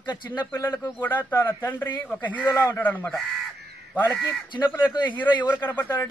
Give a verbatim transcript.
ఒక చిన్న పిల్లలకు కూడా తన తండ్రి ఒక హీరోలా ఉంటాడు అనమాట. వాళ్ళకి చిన్నపిల్లలకు హీరో ఎవరు కనపడతారంటే